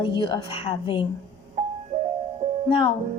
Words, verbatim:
value of having. Now,